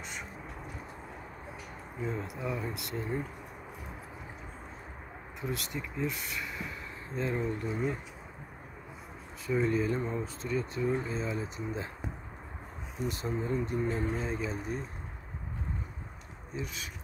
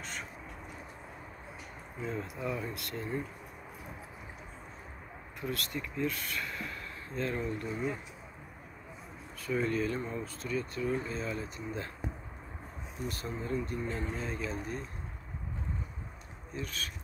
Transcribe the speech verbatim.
Evet, Ahise'nin turistik bir yer olduğunu söyleyelim. Avusturya Tirol eyaletinde insanların dinlenmeye geldiği bir